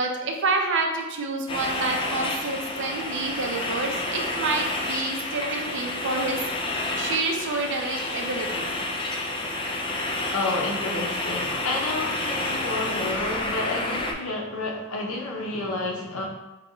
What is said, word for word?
But if I had to choose one that consistently delivers, it might be Stephen King for his sheer storytelling ability. Oh, interesting. I know him for horror, but I didn't re- re- I didn't realize uh,